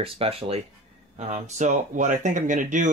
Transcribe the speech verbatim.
especially. Um, so what I think I'm going to do